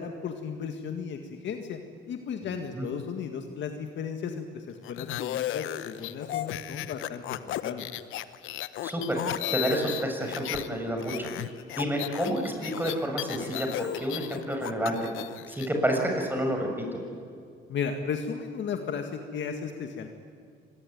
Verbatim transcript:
por su inversión y exigencia. Y pues ya en Estados Unidos las diferencias entre escuelas privadas según la zona son bastante notables. Súper, tener esos tres ejemplos me ayuda mucho. Dime, ¿cómo explico de forma sencilla por qué un ejemplo es relevante, sin que parezca que solo lo repito? Mira, resume con una frase que hace especial.